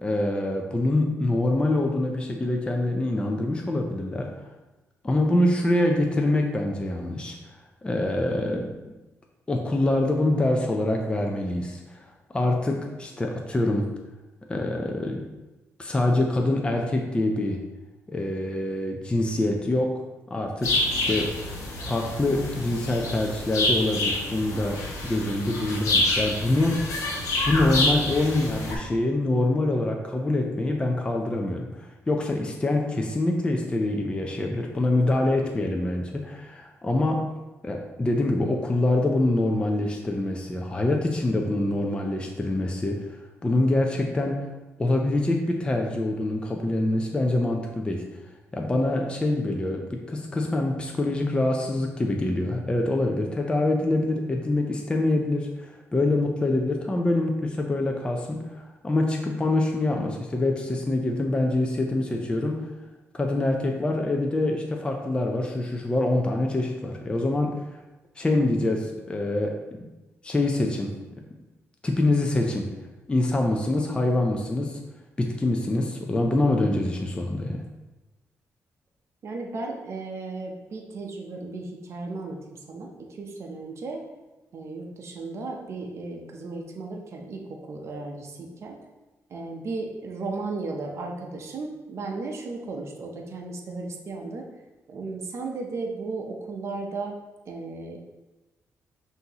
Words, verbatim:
Eee, bunun normal olduğuna bir şekilde kendilerini inandırmış olabilirler. Ama bunu şuraya getirmek bence yanlış. Eee, okullarda bunu ders olarak vermeliyiz. Artık işte atıyorum eee, sadece kadın erkek diye bir eee, cinsiyet yok. Artık işte farklı cinsel tercihler de olabilir. Bunu da göz önünde bulundurmak. Yani bunu bu normal olmayan bir şeyi normal olarak kabul etmeyi ben kaldıramıyorum. Yoksa isteyen kesinlikle istediği gibi yaşayabilir. Buna müdahale etmeyelim bence. Ama e, dediğim gibi okullarda bunun normalleştirilmesi, hayat içinde bunun normalleştirilmesi, bunun gerçekten olabilecek bir tercih olduğunun kabullenilmesi bence mantıklı değil. Ya bana şey gibi geliyor, bir kıs kısmen psikolojik rahatsızlık gibi geliyor. Evet olabilir, tedavi edilebilir, edilmek istemeyebilir, böyle mutlu edebilir. Tamam böyle mutluysa böyle kalsın. Ama çıkıp bana şunu yapmasın. İşte web sitesine girdim, ben cinsiyetimi seçiyorum. Kadın erkek var, e bir de işte farklılar var, şu şu şu var, on tane çeşit var. E o zaman şey mi diyeceğiz, e, şeyi seçin, tipinizi seçin. İnsan mısınız, hayvan mısınız, bitki misiniz? O zaman buna mı döneceğiz işin sonunda yani? Yani ben eee, bir tecrübe, bir hikayemi anlatayım sana. iki üç sene önce eee, yurt dışında bir eee, kızım eğitim alırken, ilkokul öğrencisiyken eee, bir Romanyalı arkadaşım benimle şunu konuştu. O da kendisi de Hristiyandı. Eee, Sen dedi bu okullarda eee,